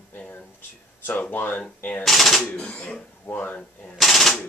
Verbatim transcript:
and two. So one and two and one and two